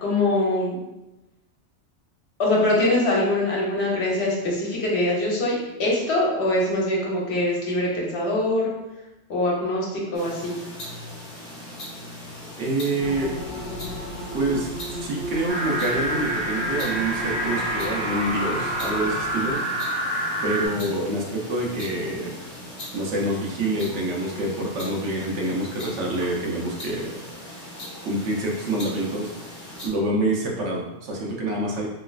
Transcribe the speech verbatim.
Como, o sea, pero ¿tienes algún alguna creencia específica que digas: "Yo soy esto", o es más bien como que eres libre pensador o agnóstico o así? Eh, pues sí creo como que hay algo omnipotente, algún ser que nos cuida, algún Dios, algo de ese estilo, pero en aspecto de que, no sé, nos vigile, tengamos que portarnos bien, tengamos que rezarle, tengamos que cumplir ciertos mandamientos, lo veo muy separado. O sea, siento que nada más hay